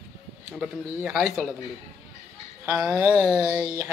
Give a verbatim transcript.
நம்ம தம்பி ஹாய் சொல்ல தம்பி. ஹாய்.